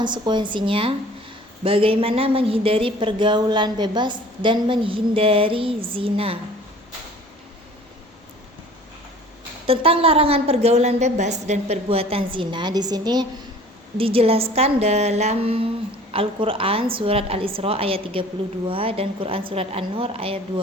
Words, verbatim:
Konsekuensinya, bagaimana menghindari pergaulan bebas dan menghindari zina. Tentang larangan pergaulan bebas dan perbuatan zina di sini dijelaskan dalam Al-Quran surat Al-Isra ayat tiga puluh dua dan Quran surat An-Nur ayat dua